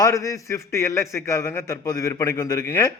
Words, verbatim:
Maruti Swift LX car தாங்க தற்போது விற்பனைக்கு வந்திருக்குங்க.